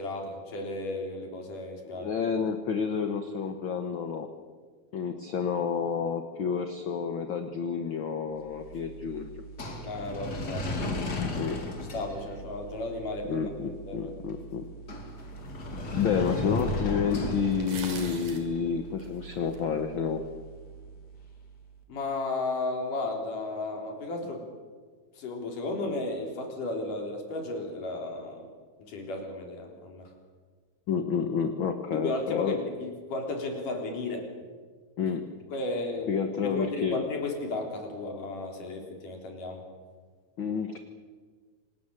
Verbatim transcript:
Cioè le, le cose in spiaggia. Eh, nel periodo del nostro compleanno no, iniziano più verso metà giugno, fine giugno. Ah, allora, ci stavo, cioè, c'è una giornata di mare Mm, bella. mm, mm, bella. mm, mm. Beh, ma se no altrimenti cosa possiamo fare? Se no? Ma guarda, ma più che altro, secondo, secondo me il fatto della, della- della spiaggia era- non ci ripiace come idea. A me. Mm, mm, mm, ok, Più che ok. altro che quanta gente fa venire. Mm. Più che Que- altro Quanti quanti ne perché puoi ospitare a casa tua, se effettivamente andiamo? mm,